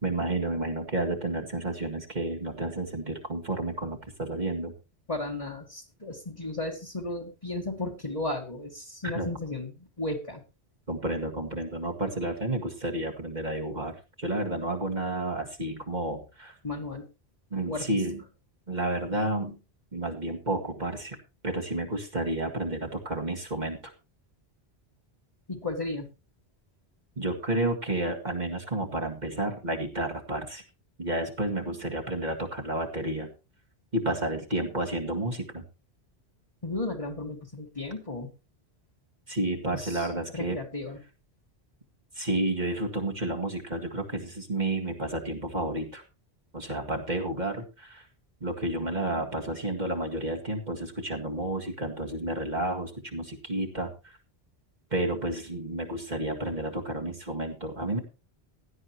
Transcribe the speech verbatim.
Me imagino, me imagino que has de tener sensaciones que no te hacen sentir conforme con lo que estás haciendo. Para nada. Es- es- Incluso a veces solo piensa por qué lo hago. Es una sensación hueca. Comprendo, comprendo. No, parce, la verdad me gustaría aprender a dibujar. Yo la verdad no hago nada así como, Manual mm, o sí, artístico. la verdad, más bien poco, parce, pero sí me gustaría aprender a tocar un instrumento. ¿Y cuál sería? Yo creo que a- al menos como para empezar, la guitarra, parce. Ya después me gustaría aprender a tocar la batería y pasar el tiempo haciendo música. Es una gran forma de pasar el tiempo. Sí, parce, la Es verdad es que recreativa. sí, yo disfruto mucho la música. Yo creo que ese es mi, mi pasatiempo favorito. O sea, aparte de jugar, lo que yo me la paso haciendo la mayoría del tiempo es escuchando música, entonces me relajo, escucho musiquita, pero pues me gustaría aprender a tocar un instrumento. A mí, me-